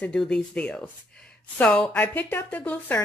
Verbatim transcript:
to do these deals. So I picked up the Glucerna.